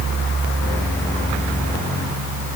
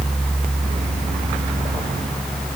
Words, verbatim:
(no speech)